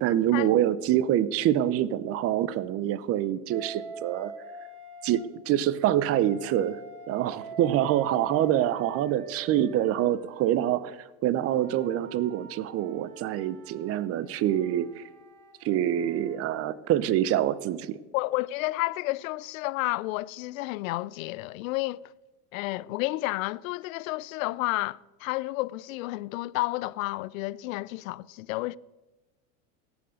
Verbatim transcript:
但如果我有机会去到日本的话，我可能也会就选择就是放开一次，然后然后好好的好好的吃一顿，然后回到回到澳洲回到中国之后，我再尽量的去去呃克制一下我自己。我我觉得他这个寿司的话，我其实是很了解的，因为呃我跟你讲啊，做这个寿司的话，它如果不是有很多刀的话，我觉得尽量去少吃，知道为什么？